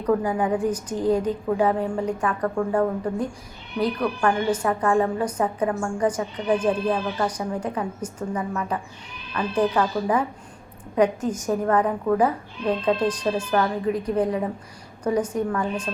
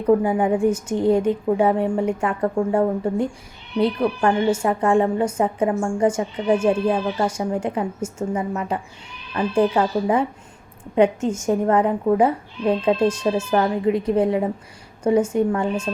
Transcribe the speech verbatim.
మీకున్న నరదిష్టి ఏది కూడా మిమ్మల్ని తాకకుండా ఉంటుంది. మీకు పనులు సకాలంలో సక్రమంగా చక్కగా జరిగే అవకాశం అయితే కనిపిస్తుందన్నమాట. అంతేకాకుండా ప్రతి శనివారం కూడా వెంకటేశ్వర స్వామి గుడికి వెళ్ళడం, తులసి మాలను